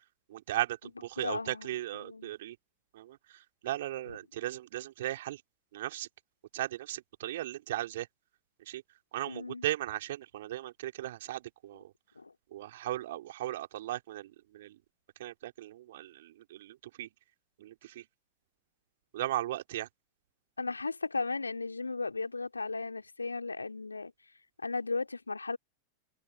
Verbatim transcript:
وانت قاعده تطبخي او بصراحة تاكلي آه، تقري، فاهمة؟ لا لا لا لا، انت لازم لازم تلاقي حل لنفسك وتساعدي نفسك بالطريقه اللي انت عاوزاها. ماشي. وانا موجود مم. دايما عشانك، وانا دايما كده كده هساعدك و- واحاول واحاول اطلعك من ال... من المكان بتاعك اللي هو اللي اللي انتوا فيه واللي انت فيه، وده مع الوقت يعني. انا حاسة كمان ان الجيم بقى بيضغط عليا نفسيا، لان انا دلوقتي في مرحلة